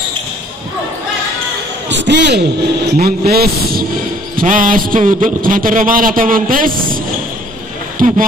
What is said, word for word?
Steal. Montes. Charge to Santa Romana to Montes. Two